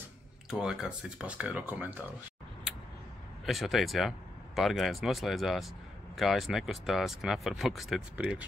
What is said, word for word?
To, lai kāds cits paskaidro komentāros. Es jau teicu, jā, pārgājiens noslēdzās, kājas nekustās, knap var pakustēt uz priekšu.